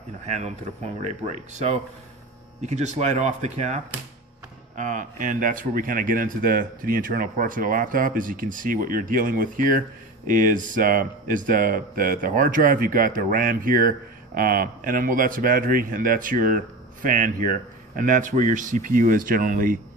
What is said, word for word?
you know, handle them to the point where they break. So you can just slide off the cap, uh, and that's where we kind of get into the to the internal parts of the laptop. As you can see, what you're dealing with here is uh, is the, the the hard drive. You've got the RAM here, uh, and then well, that's a battery, and that's your fan here, and that's where your C P U is generally